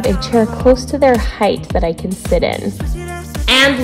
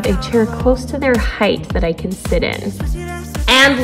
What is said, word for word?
a chair close to their height that I can sit in. And